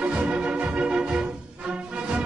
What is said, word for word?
(no speech)